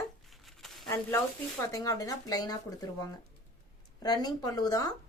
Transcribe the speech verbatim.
And blouse piece பார்த்தீங்க அப்படின்னா பிளைனாக கொடுத்துருவாங்க. ரன்னிங் பல்லு தான்.